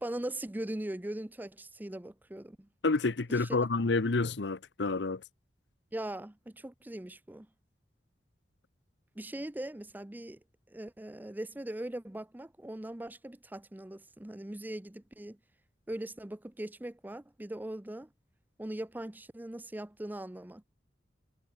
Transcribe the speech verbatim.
Bana nasıl görünüyor? Görüntü açısıyla bakıyorum. Tabii teknikleri falan Dışarı. anlayabiliyorsun artık daha rahat. Ya ay çok güzelmiş bu. Bir şeye de mesela bir e, resme de öyle bakmak ondan başka bir tatmin alırsın. Hani müzeye gidip bir öylesine bakıp geçmek var. Bir de orada onu yapan kişinin nasıl yaptığını anlamak.